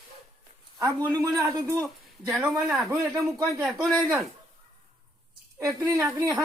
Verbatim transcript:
આ બોલી મને આ તો તું જેનો મને આઘો એટલે હું કોઈ કહેતો નહીં તને એકલી નાકની